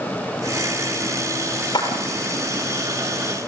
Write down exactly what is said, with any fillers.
(no speech)